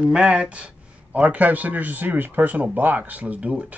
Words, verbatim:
Matt, Archive Signature Series personal box. Let's do it.